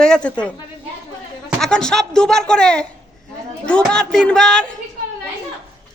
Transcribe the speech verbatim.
হয়ে গেছে তো এখন সব দুবার করে দুবার তিনবার